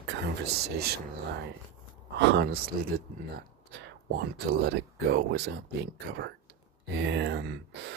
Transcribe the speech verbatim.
conversations I honestly did not want to let it go without being covered. And